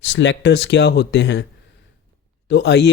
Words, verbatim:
Selectors क्या होते हैं? तो आइए